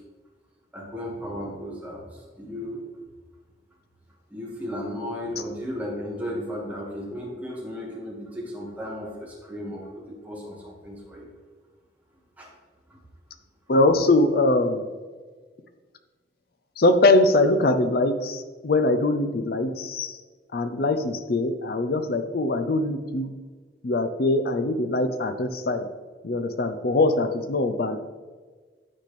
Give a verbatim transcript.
Like when power goes out, do you do you feel annoyed or do you like enjoy the fact that okay, it's me- going to make you maybe take some time off the screen or put a pause on some things for you? Well, so um, sometimes I look at the lights when I don't need the lights, and light is there. I will just like, oh, I don't need you. You are there. I need the lights at this side. You understand? For us, that is not bad.